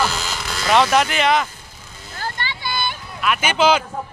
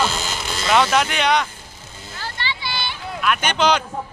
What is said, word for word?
Raw tadi ya. Raw tadi. Ati pun.